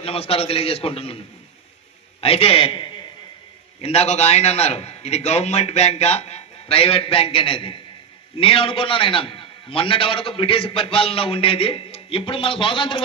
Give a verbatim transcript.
నమస్కారం తెలియజేసుకుంటున్నాను. అయితే ఇందాక ఒక ఆయన అన్నారు ఇది గవర్నమెంట్ బ్యాంకా ప్రైవేట్ బ్యాంక్ అనేది. నేను అనుకున్నాను ఆయన మొన్నటి వరకు బ్రిటిష్ పరిపాలనలో ఉండేది, ఇప్పుడు మన స్వాతంత్రం